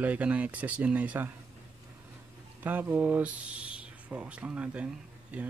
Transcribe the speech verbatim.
Lagay ka ng excess dyan na isa. Tapos focus lang natin. Yan.